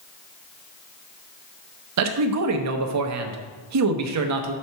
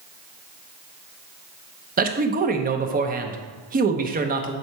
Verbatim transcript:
Let Grigori know beforehand. He will be sure not to